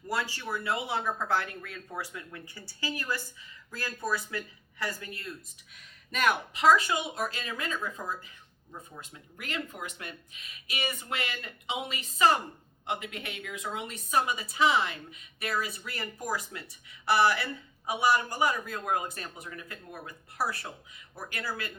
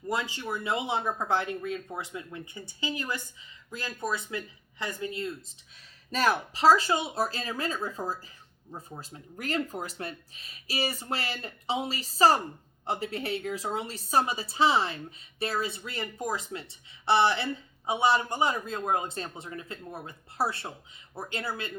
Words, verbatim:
Once you are no longer providing reinforcement when continuous reinforcement has been used. Now, partial or intermittent reinforcement, reinforcement is when only some of the behaviors or only some of the time there is reinforcement. Uh, and a lot of, a lot of real world examples are going to fit more with partial or intermittent